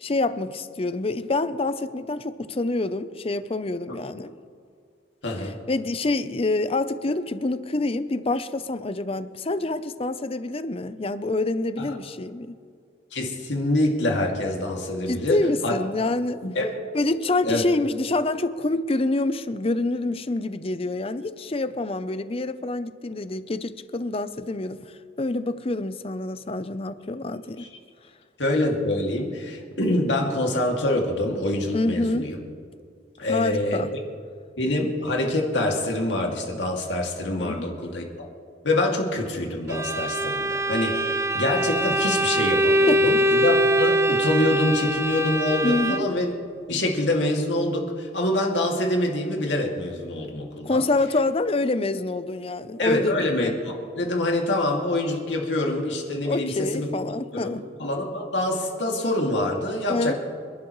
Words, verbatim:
şey yapmak istiyorum. Böyle ben dans etmekten çok utanıyorum. Şey yapamıyorum yani. Hı hı. Ve di- şey e, artık diyorum ki bunu kırayım bir başlasam acaba. Sence herkes dans edebilir mi? Yani bu öğrenilebilir bir şey mi? Kesinlikle herkes dans Ciddi edebilir. misin? Ha- Yani e- böyle sanki e, şeymiş dışarıdan çok komik görünüyormuşum, görünürmüşüm gibi geliyor. Yani hiç şey yapamam böyle bir yere falan gittiğimde de gece çıkalım dans edemiyorum. Öyle bakıyorum insanlara sadece ne yapıyorlar diye. Şöyle söyleyeyim. Ben konservatuvar okudum. Hı Oyunculuk hı. mezunuyum. Harika. Ee, benim hareket derslerim vardı, işte dans derslerim Hı vardı okuldayken. Ve ben çok kötüydüm dans derslerinde. Hani gerçekten hiçbir şey yapamıyordum. Ya, utanıyordum, çekiniyordum, olmuyordu hı. falan ve bir şekilde mezun olduk. Ama ben dans edemediğimi bilerek mezun oldum okuldan. Konservatuvardan öyle mezun oldun yani. Evet, Öyle öyle dedi. mezun oldum. Dedim hani tamam, oyunculuk yapıyorum, işte ne bileyim Okey sesimi falan. Ha. kullanıyorum falan, ama dansta sorun vardı. Yapacak Ha.